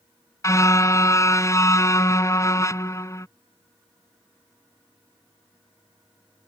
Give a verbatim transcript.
(no speech)